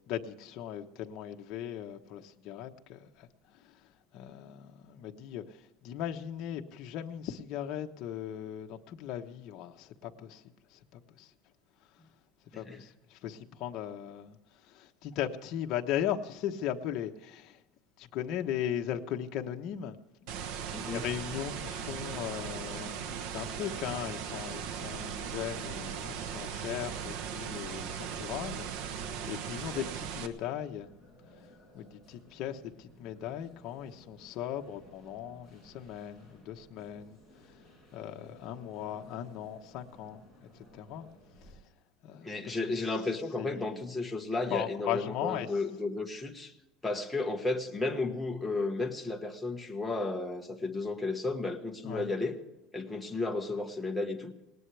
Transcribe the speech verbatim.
d'addiction est tellement élevé euh, pour la cigarette que euh, m'a dit euh, d'imaginer plus jamais une cigarette euh, dans toute la vie, oh, c'est pas possible, c'est pas possible, c'est pas possible. Il faut s'y prendre euh, petit à petit. Bah, d'ailleurs, tu sais, c'est un peu les, tu connais les alcooliques anonymes, les réunions qui font, euh, c'est un truc, hein, ils sont, ils sont jeunes, ils sont certes, et puis, et puis ils ont des petites médailles. Ou des petites pièces, des petites médailles quand ils sont sobres pendant une semaine, deux semaines, euh, un mois, un an, cinq ans, et cetera. Euh, j'ai, j'ai l'impression qu'en fait, dans toutes ces choses-là, il y a énormément de, de rechutes. Parce que, en fait, même au bout, euh, même si la personne, tu vois, euh, ça fait deux ans qu'elle est sobre, bah, elle continue ouais. à y aller, elle continue à recevoir ses médailles et tout.